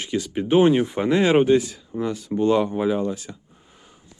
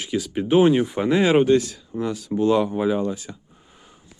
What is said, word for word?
з піддонів, фанеру десь у нас була, валялася.